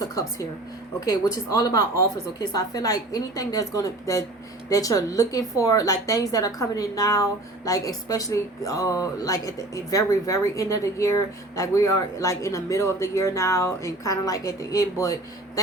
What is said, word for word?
of Cups here, okay, which is all about offers, okay? So I feel like anything that's gonna that that you're looking for, like things that are coming in now, like especially uh like at the very very end of the year, like we are like in the middle of the year now and kind of like at the end, but